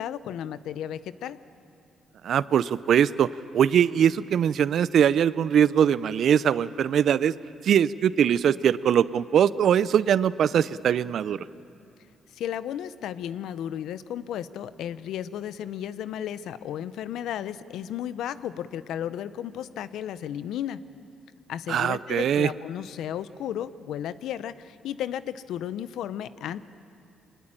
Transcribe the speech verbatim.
con la materia vegetal. Ah, por supuesto. Oye, y eso que mencionaste, ¿hay algún riesgo de maleza o enfermedades si es que utilizo estiércol o compost o eso ya no pasa si está bien maduro? Si el abono está bien maduro y descompuesto, el riesgo de semillas de maleza o enfermedades es muy bajo porque el calor del compostaje las elimina. Ah, Asegúrate de que el ok. abono sea oscuro, huela a tierra y tenga textura uniforme antes